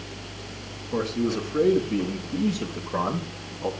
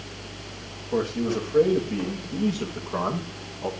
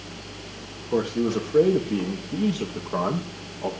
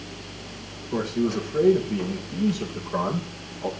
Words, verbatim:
Of course, he was afraid of being accused of the crime.